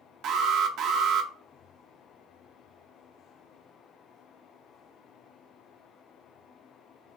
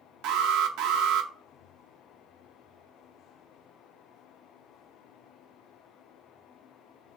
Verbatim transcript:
(no speech)